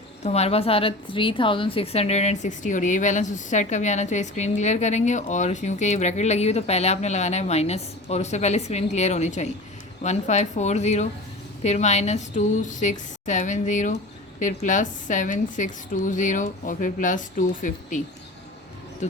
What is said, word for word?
तो हमारे पास आ रहा है three thousand six hundred and sixty और ये बैलेंस उसी साइड का भी आना चाहिए। स्क्रीन क्लियर करेंगे और क्योंकि ये ब्रैकेट लगी हुई तो पहले आपने लगाना है माइनस और उससे पहले स्क्रीन क्लियर होनी चाहिए। वन फाइव फोर ज़ीरो, फिर minus two six seven zero, फिर plus seven six to zero और फिर प्लस टू फिफ्टी। तो